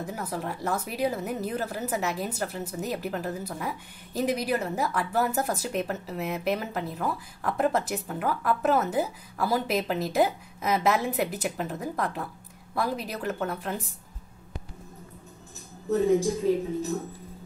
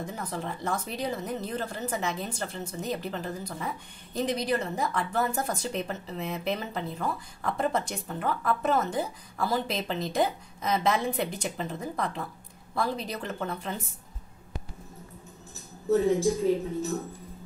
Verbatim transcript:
வந்து நான் சொல்றேன். லாஸ்ட் வீடியோல வந்து new reference and against reference வந்து எப்படி பண்றதுன்னு சொன்னேன். இந்த வீடியோல வந்து அட்வான்ஸா ஃபர்ஸ்ட் பே பேமெண்ட் பண்ணிடுறோம், அப்புறம் பர்ச்சேஸ் பண்றோம், அப்புறம் வந்து அமௌண்ட் பே பண்ணிட்டு பேலன்ஸ் எப்படி செக் பண்றதுன்னு பார்க்கலாம். வாங்க வீடியோக்குள்ள போலாம் ஃப்ரெண்ட்ஸ். ஒரு லெட்ஜர் கிரியேட் பண்ணிடலாம்.